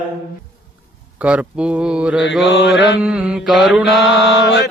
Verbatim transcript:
कर्पूर गौरम करुणावतारम